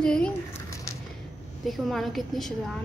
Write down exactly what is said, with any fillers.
देखो मानो कितनी शुजान